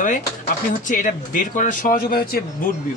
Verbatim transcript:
তবে আপনি হচ্ছে এটা বের করার সহজ উপায় হচ্ছে বুট ভিউ।